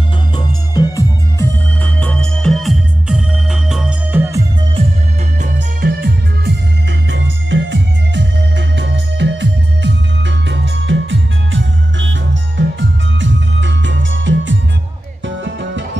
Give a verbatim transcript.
(no speech)